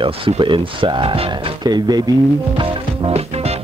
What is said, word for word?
Super inside. Okay, baby.